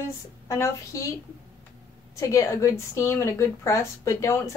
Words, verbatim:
Use enough heat to get a good steam and a good press, but don't